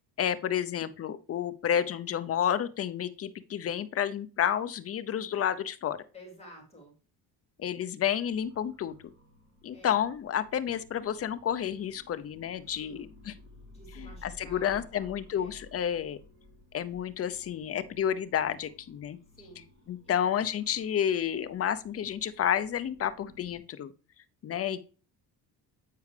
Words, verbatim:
É, por exemplo, o prédio onde eu moro tem uma equipe que vem para limpar os vidros do lado de fora. Exato. Eles vêm e limpam tudo. É. Então, até mesmo para você não correr risco ali, né, de De se a segurança machucar. é muito s é é muito, assim, é prioridade aqui, né. Sim. Então a gente o máximo que a gente faz é limpar por dentro, né, e